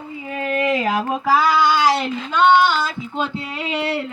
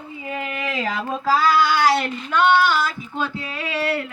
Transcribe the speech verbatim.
àwòká ẹ̀lì náà kíkó dé.